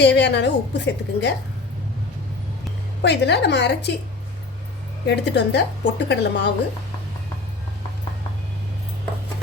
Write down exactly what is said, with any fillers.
தேவையான அளவு உப்பு சேர்த்துக்குங்க. இப்போ இதில் நம்ம அரைச்சி எடுத்துகிட்டு வந்த பொட்டுக்கடலை மாவு